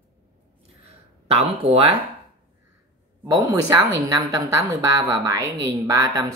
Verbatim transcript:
Tổng của bốn mươi sáu nghìn năm trăm tám mươi ba và bảy nghìn ba trăm